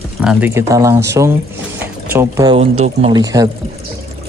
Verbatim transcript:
Nanti kita langsung coba untuk melihat